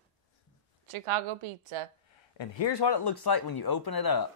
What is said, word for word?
Chicago pizza. And here's what it looks like when you open it up.